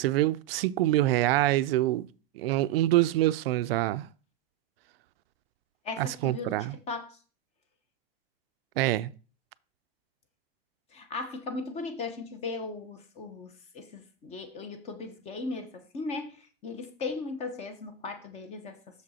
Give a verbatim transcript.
Você vê cinco mil reais, eu, um, um dos meus sonhos a, a Essa se tu viu no comprar. TikTok? É, Ah, fica muito bonito. A gente vê os, os esses ga- YouTubers gamers assim, né? E eles têm muitas vezes no quarto deles essas